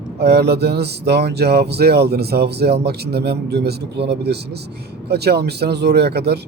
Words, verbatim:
ayarladığınız, daha önce hafızaya aldığınız, hafızaya almak için de mem düğmesini kullanabilirsiniz. Kaça almışsanız oraya kadar